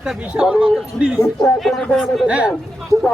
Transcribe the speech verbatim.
একটা বিশাল